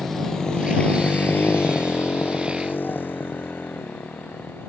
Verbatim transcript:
(no speech)